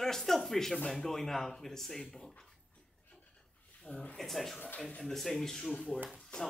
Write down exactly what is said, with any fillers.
There are still fishermen going out with a sailboat, uh, et cetera. And, and the same is true for some